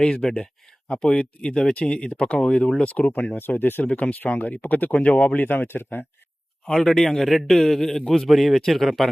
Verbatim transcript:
Rice bed. அப்போ இதை வச்சு இது பக்கம் இது உள்ளே ஸ்க்ரூ பண்ணிவிடுவேன். So this will become stronger. இப்போ கொஞ்சம் வாபிளி தான் வச்சுருக்கேன். ஆல்ரெடி அங்கே ரெட்டு கூஸ்பெரி வச்சுருக்கிறேன் பாருங்கள்.